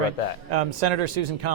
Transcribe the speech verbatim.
about that. Um, Senator Susan Collins